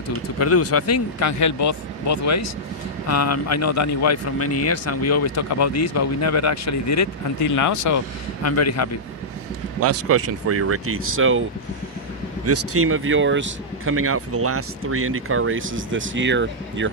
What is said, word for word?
to, to Purdue. So I think can help both both ways. Um, I know Danny White for many years, and we always talk about this, but we never actually did it until now. So I'm very happy. Last question for you, Ricky. So this team of yours coming out for the last three IndyCar races this year, you're